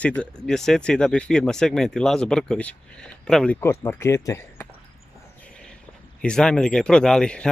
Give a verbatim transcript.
mjeseci da bi firma Segment i Lazo Brković pravili kort markete. Iznajmili ga i prodali.